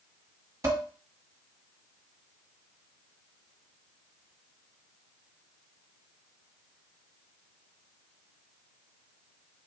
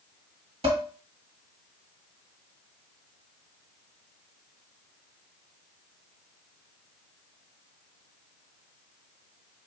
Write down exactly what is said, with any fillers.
(no speech)